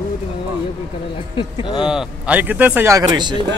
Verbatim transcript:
हाँ आई कितने सजा कर